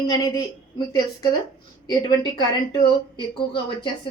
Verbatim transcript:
అనేది మీకు తెలుసు కదా, ఎటువంటి కరెంటు ఎక్కువగా వచ్చేస్తుంది.